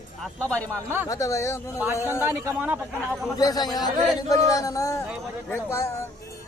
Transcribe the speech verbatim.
असला भारी माल ना पाचशे दाणी कमाना फक्त नाव